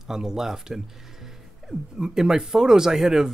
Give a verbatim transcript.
on the left. And in my photos, I had a